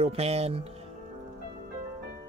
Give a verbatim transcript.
pan.